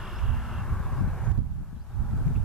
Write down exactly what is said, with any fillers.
(no speech)